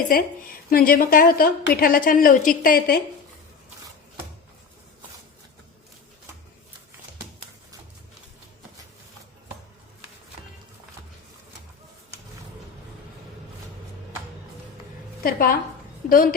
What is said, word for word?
म्हणजे मग काय होतं, पिठाला छान लवचिकता येते. तर पहा दोन